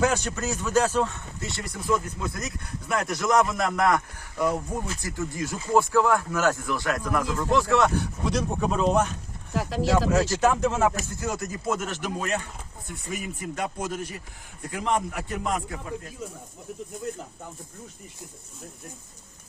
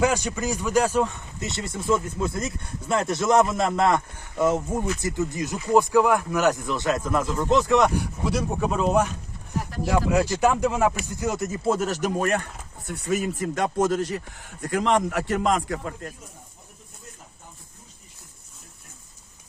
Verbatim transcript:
Перший приїзд в Одесу, тисяча вісімсот вісімдесят восьмий рік. Знаєте, жила вона на е, вулиці тоді Жуковського, наразі залишається назва Жуковського, в будинку Кабарова. Так, там, є да, там, де вона присвятила тоді подорож до моря, своїм цим да, подорожі. Зокрема, Акерманська фортеця. Ось тут не видно, там вже плюс трішки.